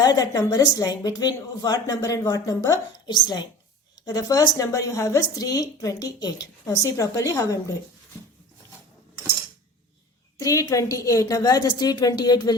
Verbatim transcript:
that number is lying. Between what number and what number it's lying. Now the first number you have is three twenty-eight. Now see properly how I am doing. three twenty-eight. Now where this three twenty-eight will